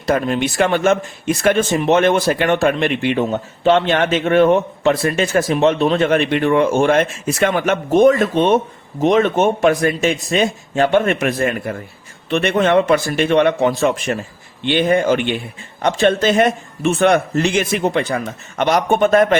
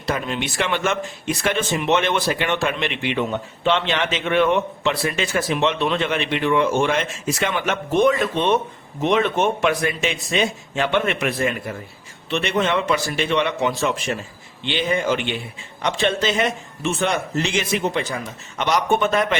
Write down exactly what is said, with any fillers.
Third में भी। इसका मतलब इसका जो सिंबल है वो सेकंड और थर्ड में रिपीट होगा। तो आप यहाँ देख रहे हो परसेंटेज का सिंबल दोनों जगह रिपीट हो रहा है। इसका मतलब गोल्ड को गोल्ड को परसेंटेज से यहाँ पर रिप्रेजेंट कर रही है। तो देखो यहाँ पर परसेंटेज वाला कौन सा ऑप्शन है, ये है और ये है। अब चलते हैं दूसरा, लिगेसी को पहचानना। अब आपको पता है